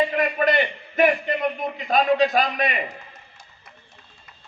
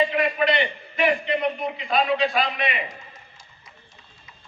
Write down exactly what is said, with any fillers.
पड़े देश के मजदूर किसानों के सामने।